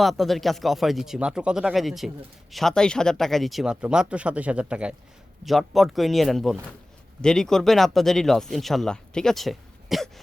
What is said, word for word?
আপনাদেরকে আজকে অফার দিচ্ছি মাত্র কত টাকায় দিচ্ছি সাতাইশ হাজার টাকায় দিচ্ছি মাত্র মাত্র সাতাইশ হাজার টাকায় জটপট করে নিয়ে নেন বোন দেরি করবেন আপনাদেরই লস ইনশাল্লাহ ঠিক আছে